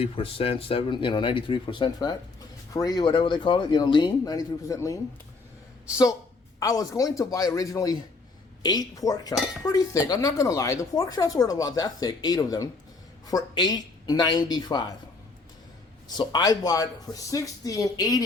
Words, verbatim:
percent, seven, you know, ninety-three percent fat, free, whatever they call it, you know, lean, ninety-three percent lean. So I was going to buy originally eight pork chops, pretty thick. I'm not gonna lie, the pork chops were about that thick, eight of them, for eight ninety-five. So I bought for sixteen eighty.